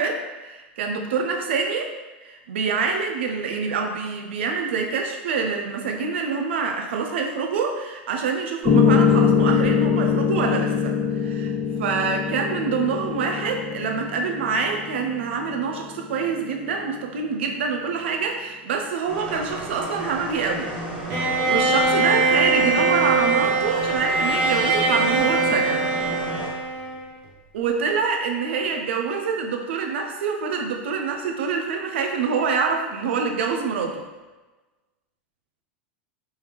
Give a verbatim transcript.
كان دكتور نفساني بيعالج يعني او بي بيعمل زي كشف للمساجين اللي هم خلاص هيخرجوا عشان يشوفوا هم فعلا خلاص مؤهلين ان هم يخرجوا ولا لسه. فكان من ضمنهم واحد لما اتقابل معاه كان عامل ان هو شخص كويس جدا مستقيم جدا وكل حاجه، بس هو كان شخص اصلا همجي قوي، والشخص ده خارج يدور على مراته عشان عارف ان هي اتجوزت بعد ما هو اتسجن، وطلع ان هي اتجوزت الدكتور النفسي، وفضل الدكتور النفسي طول الفيلم خايف ان هو يعرف ان هو اللي اتجوز مراته.